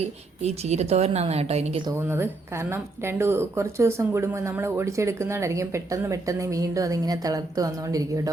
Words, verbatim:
ഈ ചീരത്തോരനാണ് കേട്ടോ എനിക്ക് തോന്നുന്നത്. കാരണം രണ്ട് കുറച്ച് ദിവസം കൂടുമ്പോൾ നമ്മൾ ഒടിച്ചെടുക്കുന്നതുകൊണ്ടായിരിക്കും പെട്ടെന്ന് പെട്ടെന്ന് വീണ്ടും അതിങ്ങനെ തിളർത്ത് വന്നുകൊണ്ടിരിക്കും കേട്ടോ.